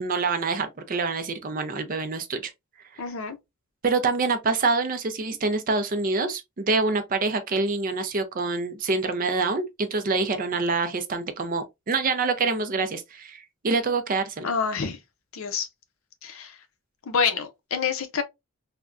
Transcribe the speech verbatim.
no la van a dejar porque le van a decir como no, el bebé no es tuyo. Ajá. Pero también ha pasado, no sé si viste en Estados Unidos, de una pareja que el niño nació con síndrome de Down y entonces le dijeron a la gestante como, no, ya no lo queremos, gracias. Y le tocó quedárselo. Ay, Dios. Bueno, en ese caso